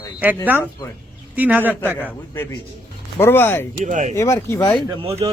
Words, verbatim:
একদম তিন হাজার টাকা বড় ভাই। এবার কি ভাই?